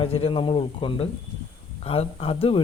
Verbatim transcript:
സാഹചര്യം നമ്മൾ ഉൾക്കൊണ്ട് അത്